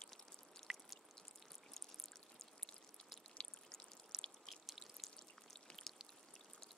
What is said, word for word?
(no speech)